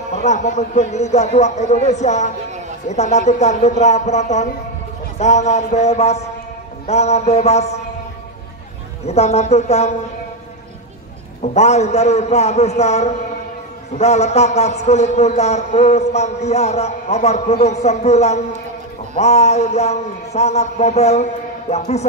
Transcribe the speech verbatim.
pernah memimpin Liga dua Indonesia. Kita nantikan mitra penonton, tendangan bebas, tendangan bebas. Kita nantikan pemain dari Prabustar sudah letakkan kulit pundar Usman Diara nomor punggung sembilan, pemain yang sangat mobile yang bisa